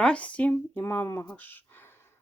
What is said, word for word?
трасі, і мама аж